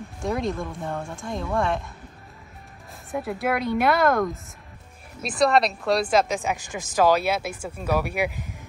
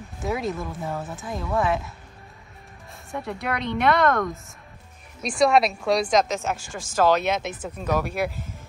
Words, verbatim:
Dirty little nose, I'll tell you what. Such a dirty nose. We still haven't closed up this extra stall yet. They still can go over here.